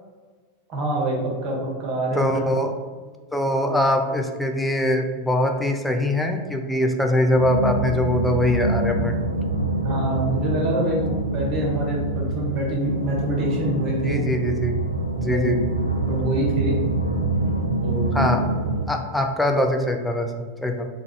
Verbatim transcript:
हाँ भाई, पक्का पक्का आ रहे हैं। तो तो आप इसके लिए बहुत ही सही हैं, क्योंकि इसका सही जवाब आपने जो बोला वही है, आर्यभट्ट। हाँ, मुझे लगा था भाई वो पहले हमारे प्रथम मैथमेटिशियन हुए थे, जी जी जी जी जी जी। तो तो वही थे। तो हाँ, आ, आपका लॉजिक सही था, वैसे सही था।